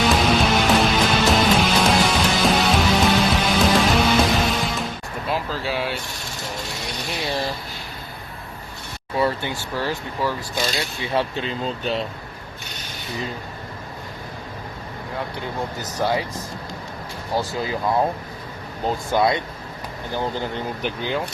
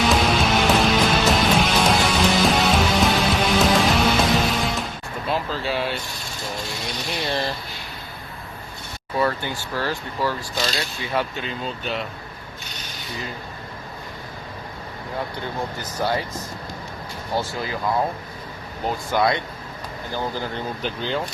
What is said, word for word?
The bumper, guys, going in here. Four things first, before we start it, we have to remove the we, we have to remove these sides. I'll show you how, both sides, and then we're gonna remove the grill.